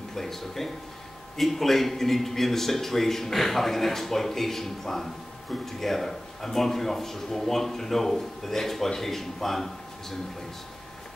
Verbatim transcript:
in place, okay? Equally, you need to be in the situation of having an exploitation plan put together, and monitoring officers will want to know that the exploitation plan is in place.